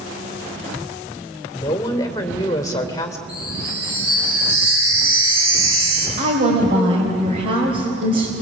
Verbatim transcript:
No one ever knew a sarcastic. I want to buy your house and